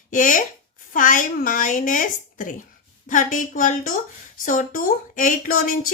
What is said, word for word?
A five minus three that equal to, so two eight లో నుంచి